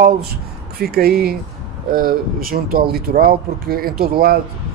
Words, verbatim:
que fica aí uh, junto ao litoral, porque em todo lado